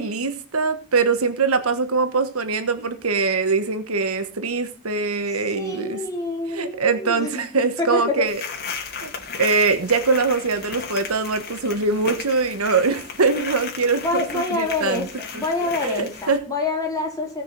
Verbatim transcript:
lista, pero siempre la paso como posponiendo porque dicen que es triste y es- Sí. entonces como que eh, ya con la Sociedad de los Poetas Muertos sufrí mucho y no, no quiero Voy, voy a sufrir ver tanto. esta, voy a ver esta, voy a ver la sociedad